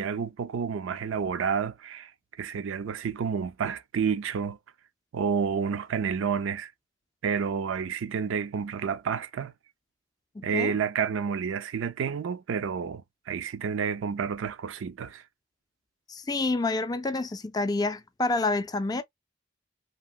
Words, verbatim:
algo un poco como más elaborado, que sería algo así como un pasticho o unos canelones, pero ahí sí tendré que comprar la pasta. Ok. Eh, la carne molida sí la tengo, pero ahí sí tendré que comprar otras cositas. Sí, mayormente necesitarías para la bechamel.